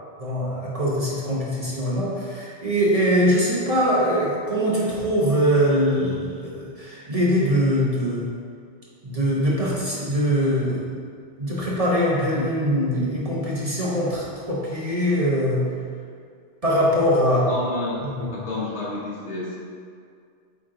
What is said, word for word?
dans à cause de cette compétition-là et et je sais pas, heu, comment tu trouves, heu, l l'idée de de de de partici de de préparer ou bien une une compétition entre trois pays, heu, par rapport How à common how common, how common is this?